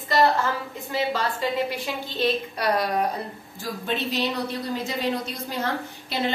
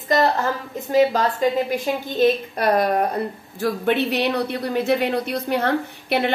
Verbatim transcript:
इसका हम इसमें बात करते हैं पेशेंट की एक आ, जो बड़ी वेन होती है, कोई मेजर वेन होती है, उसमें हम कैनुला